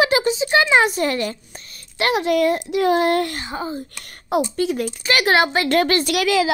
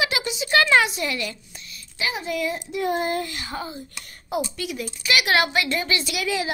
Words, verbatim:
私かなせれ。だから、で、oh, oh, big thing. Take it up, but the best game.